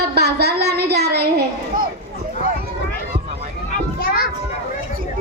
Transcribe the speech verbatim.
बाजार लाने जा रहे हैं।